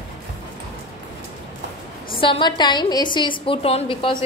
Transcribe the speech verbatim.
Summer time A C is put on because